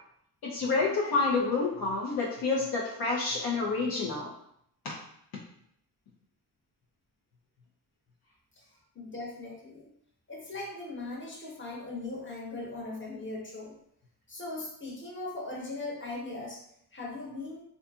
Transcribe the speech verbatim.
It's rare to find a room calm that feels that fresh and original. Definitely. It's like they managed to find a new angle on a familiar trope. So, speaking of original ideas, have you been